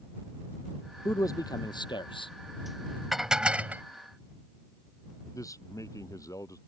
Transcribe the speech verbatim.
Food was becoming scarce. This making his eldest